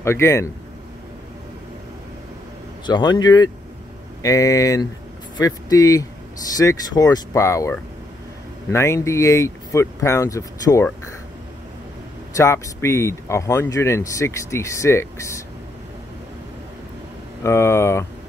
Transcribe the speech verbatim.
Again, it's one hundred fifty-six horsepower, ninety-eight foot-pounds of torque, top speed one hundred sixty-six. Uh,